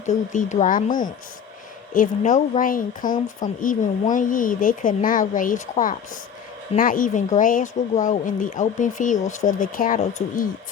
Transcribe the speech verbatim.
through the dry months. If no rain comes from even one year, they could not raise crops. Not even grass will grow in the open fields for the cattle to eat.